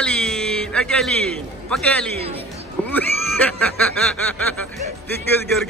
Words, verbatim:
Lin, okay Lin, pakai Lin. Tikus gar